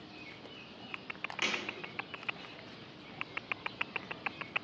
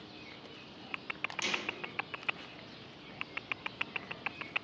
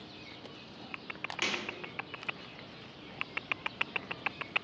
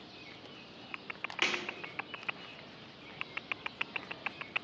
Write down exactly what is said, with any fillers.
(no speech)